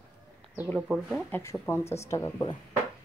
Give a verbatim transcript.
এগুলো পড়বে একশো পঞ্চাশ টাকা করে।